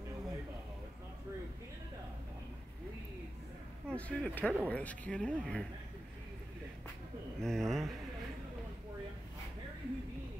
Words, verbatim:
Oh, see the turtle let's get in here. Yeah.